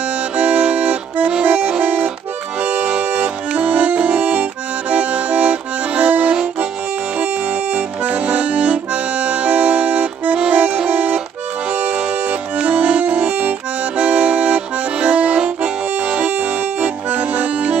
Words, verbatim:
(no speech)